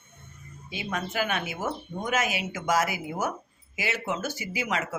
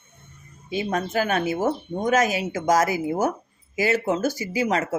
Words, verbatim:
ಈ ಮಂತ್ರನ ನೀವು ನೂರ ಎಂಟು ಬಾರಿ ನೀವು ಹೇಳ್ಕೊಂಡು ಸಿದ್ಧಿ ಮಾಡ್ಕೊ